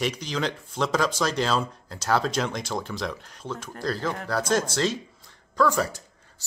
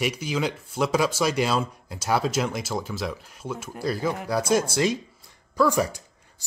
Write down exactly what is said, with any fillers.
Take the unit, flip it upside down, and tap it gently until it comes out. Pull it to, there you go. That's it. See? Perfect.